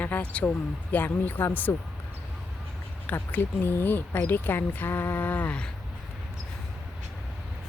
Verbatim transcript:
นะคะชมอย่างมีความสุขกับคลิปนี้ไปด้วยกันค่ะ